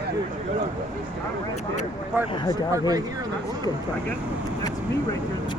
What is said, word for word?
Right here in the blue. I guess that's me right here.